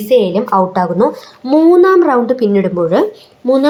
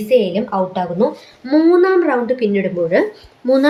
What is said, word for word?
സേലം ഔട്ടാകുന്നു. മൂന്നാം റൗണ്ട് പിന്നിടുമ്പോൾ മൂന്നാം